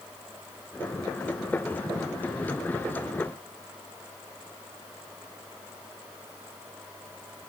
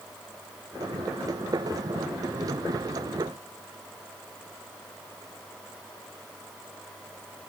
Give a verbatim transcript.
(no speech)